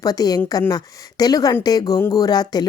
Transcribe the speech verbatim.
తిరుపతి వెంకన్న. తెలుగు అంటే గోంగూర, తెలుగు